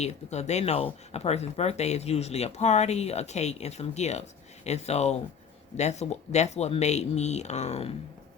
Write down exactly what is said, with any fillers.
because they know a person's birthday is usually a party, a cake, and some gifts. And so that's that's what made me um